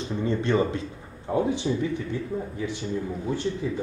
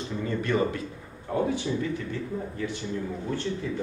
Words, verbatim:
mi nije bila bitna. A ovdje će mi biti bitna jer će mi omogućiti da